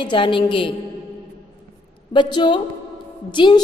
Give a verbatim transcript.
जानेंगे। बच्चों, जिन